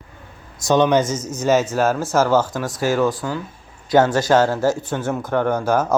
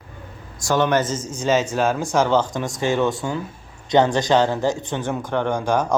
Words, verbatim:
Salam əziz izləyicilərimiz, hər vaxtınız xeyir olsun. Gəncə şəhərində üçüncü mikrorayonda